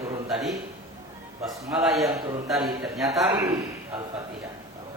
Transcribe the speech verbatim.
turun tadi, basmalah yang turun tadi ternyata Al-Fatihah.